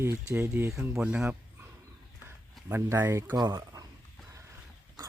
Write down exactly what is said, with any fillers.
ที่เจดีย์ข้างบนนะครับบันไดก็